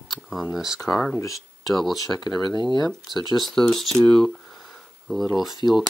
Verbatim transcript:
on this car. I'm just double checking everything. Yep, so just those two little fuel